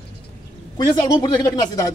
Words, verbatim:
Conhece algum político aqui na cidade?